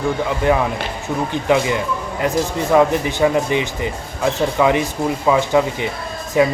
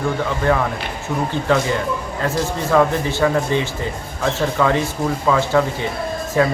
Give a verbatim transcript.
ਵਿਰੁੱਧ ਅਭਿਆਨ ਸ਼ੁਰੂ ਕੀਤਾ ਗਿਆ। ਐਸ ਐਸ ਪੀ ਸਾਹਿਬ ਦੇ ਦਿਸ਼ਾ ਨਿਰਦੇਸ਼ ਤੇ ਅੱਜ ਸਰਕਾਰੀ ਸਕੂਲ ਪਾਸ਼ਟਾ ਵਿਖੇ